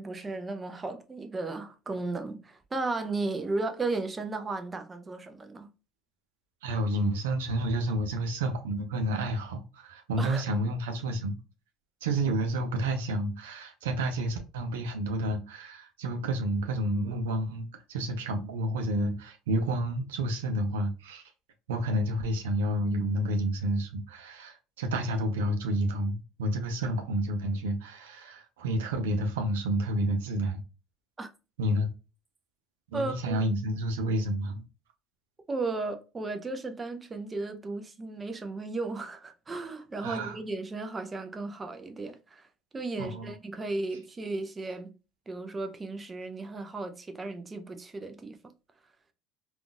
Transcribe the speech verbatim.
不是那么好的一个功能。那你如要要隐身的话，你打算做什么呢？还有隐身纯属就是我这个社恐的个人爱好，我没有想过用它做什么，就是有的时候不太想在大街上被很多的就各种各种目光就是瞟过或者余光注视的话，我可能就会想要有那个隐身术，就大家都不要注意到我这个社恐，就感觉会特别的放松，特别的自然。你呢？你你想要隐身术是为什么？我我就是单纯觉得读心没什么用，然后你隐身好像更好一点。就隐身，哦，你可以去一些，比如说平时你很好奇，但是你进不去的地方。